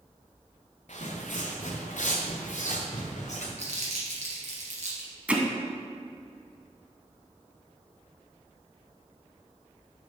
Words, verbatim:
(no speech)